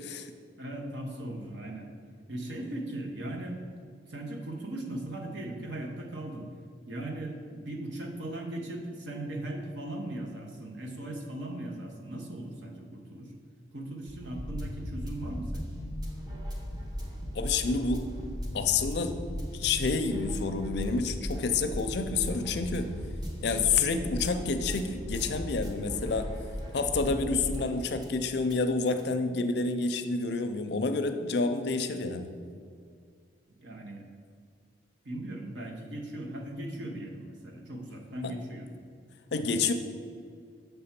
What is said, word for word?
Evet, tam savunur aynen. E şey peki yani sence kurtuluş nasıl? Hadi diyelim ki hayatta kaldın. Yani bir uçak falan geçip sen bir help falan mı yazarsın? S O S falan mı yazarsın? Nasıl olur sence kurtuluş? Kurtuluş için aklındaki çözüm var mı senin? Abi şimdi bu aslında şey gibi bir soru, benim için çok etsek olacak bir soru çünkü yani sürekli uçak geçecek geçen bir yerde mesela haftada bir üstümden uçak geçiyor mu ya da uzaktan gemilerin geçtiğini görüyor muyum, ona göre cevabım değişir yani. Yani bilmiyorum, belki geçiyor. Hadi geçiyor diyelim mesela. Çok uzaktan Ha, geçiyor. ha, geçip